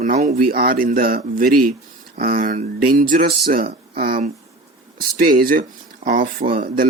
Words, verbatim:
Now we are in the very uh, dangerous uh, um, stage of uh, the